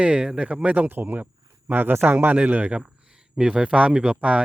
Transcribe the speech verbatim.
นะครับไม่ต้องถมครับมาก็สร้างบ้านได้เลยครับมีไฟฟ้ามีประปา